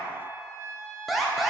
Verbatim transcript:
(no speech)